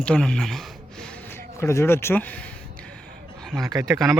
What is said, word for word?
ఉన్నాను. ఇక్కడ చూడొచ్చు మనకైతే కనబ